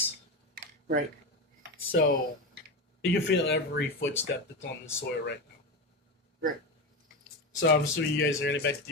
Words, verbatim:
Right. So you can feel every footstep that's on the soil right now. Right. So obviously you guys are going to back to